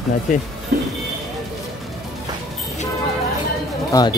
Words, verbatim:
拿去。啊。